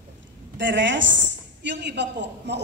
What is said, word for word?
The rest, yung iba po,